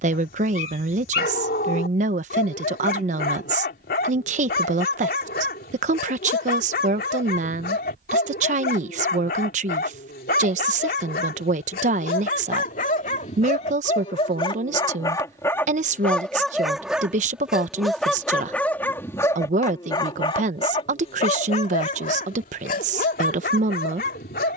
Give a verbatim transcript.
They were grave and religious, bearing no affinity to other nomads, and incapable of theft. The Comprachicos worked on land as the Chinese work on trees. James the Second went away to die in exile. Miracles were performed on his tomb, and his relics cured the Bishop of Autun of fistula, a worthy recompense of the Christian virtues of the Prince. Earl of Monmouth